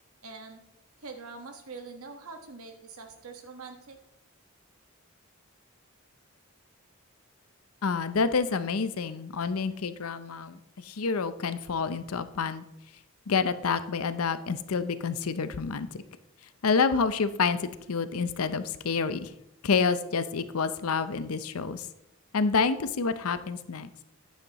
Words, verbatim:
And K-dramas really know how to make disasters romantic. Ah, that is amazing. Only in K drama, a hero can fall into a pond, get attacked by a duck, and still be considered romantic. I love how she finds it cute instead of scary. Chaos just equals love in these shows. I'm dying to see what happens next.